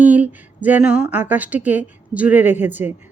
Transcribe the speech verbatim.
নীল যেন আকাশটিকে জুড়ে রেখেছে।